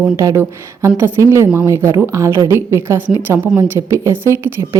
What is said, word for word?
ఉంటాడు. అంత సీన్ లేదు మామయ్య గారు, ఆల్రెడీ వికాస్ని చంపమని చెప్పి ఎస్ఐకి చెప్పి